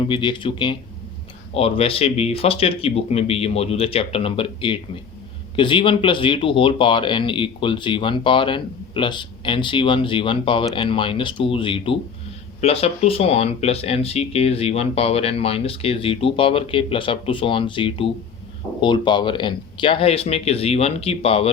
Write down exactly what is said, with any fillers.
भी देख चुके हैं, और वैसे भी फर्स्ट ईयर की बुक में भी ये मौजूद है चैप्टर नंबर एट में कि जी one plus ji to whole power N equal ji one power N plus N C one ji one power N minus two ji two plus up to so on plus N C के जी one power N minus के जी to power के plus up to so on ji to whole power N. क्या है इसमें कि जी one की power